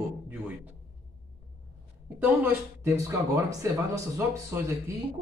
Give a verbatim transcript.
de oito. Então, nós temos que agora observar nossas opções aqui